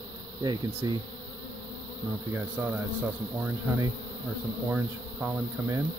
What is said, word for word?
Yeah, you can see, I don't know if you guys saw that, I saw some orange honey or some orange pollen come in.